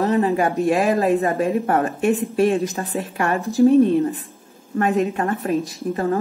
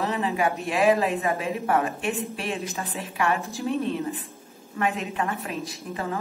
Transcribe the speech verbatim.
Ana, Gabriela, Isabela e Paula. Esse Pedro está cercado de meninas, mas ele está na frente, então não